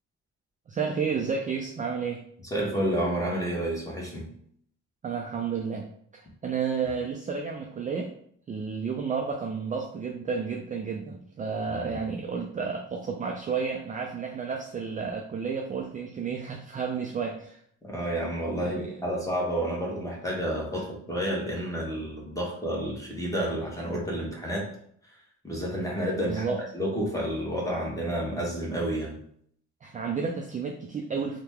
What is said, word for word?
مساء الخير، ازيك يا يوسف؟ عامل ايه؟ مساء الفل يا عمر، عامل ايه يا ريس؟ وحشني. انا الحمد لله. انا لسه راجع من الكليه. اليوم النهارده كان ضغط جدا جدا جدا، فيعني قلت افضفض معاك شويه. انا عارف ان احنا نفس الكليه، فقلت يمكن ايه هتفهمني شويه. اه يا عم، والله يعني حالة صعبة، وانا برضو محتاج افضفض شوية لان الضغطة الشديدة عشان قرب الامتحانات، بالذات ان احنا هنبدأ امتحانات بالظبط. قبلكم، فالوضع عندنا مأزم قوي يعني. احنا عندنا تسليمات كتير قوي